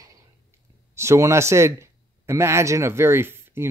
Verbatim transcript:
So when I said, imagine a very